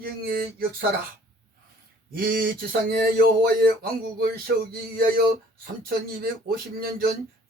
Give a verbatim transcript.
영의 역사라. 이 지상의 여호와의 왕국을 세우기 위하여 삼천이백오십 년 전